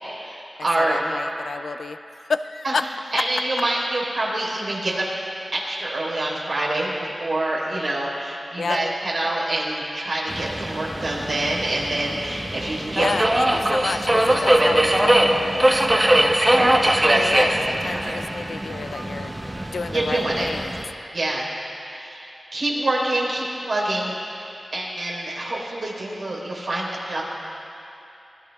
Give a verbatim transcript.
I said I Are might, but I will be. Uh, and then you might you'll probably even get up extra early on Friday before, you know, you Yep. guys head out and try to get some work done then, and then if you can get Yeah, thank you so much. It was nice talking to you. Yeah, yeah, sometimes you just need to hear that you're doing the You're right doing it. things. Yeah. Keep working, keep plugging, and hopefully things will you'll find a job